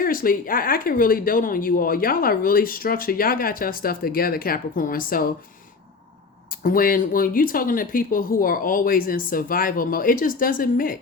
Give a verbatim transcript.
seriously, I, I can really dote on you all. Y'all are really structured. Y'all got y'all stuff together, Capricorn. So when when you talking to people who are always in survival mode, it just doesn't mix.